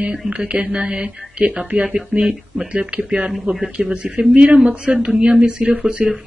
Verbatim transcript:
उनका कहना है कि अभी आप इतनी मतलब कि प्यार मोहब्बत के वजीफे, मेरा मकसद दुनिया में सिर्फ और सिर्फ